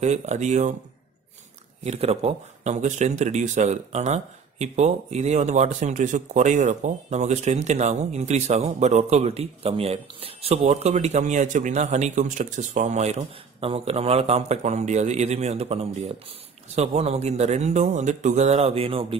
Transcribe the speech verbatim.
அதிகம் இருக்கிறப்போ நமக்கு ஸ்ட்ரென்த் ரெடியூஸ் ஆகுது. ஆனால் இப்போ இதே வந்து வாட்டர் செமினேட் ரேஷியோ குறையிறப்போ நமக்கு ஸ்ட்ரென்த் என்ன ஆகும், இன்க்ரீஸ் ஆகும், பட் ஒர்க்கபிலிட்டி கம்மியாயிரும். ஸோ இப்போ ஒர்க்கபிலிட்டி கம்மியாச்சு அப்படின்னா ஹனிகோம் ஸ்ட்ரக்சர்ஸ் ஃபார்ம் ஆயிரும், நமக்கு நம்மளால காம்பேக்ட் பண்ண முடியாது, எதுவுமே வந்து பண்ண முடியாது. ஸோ அப்போ நமக்கு இந்த ரெண்டும் வந்து டுகெதரா வேணும் அப்படி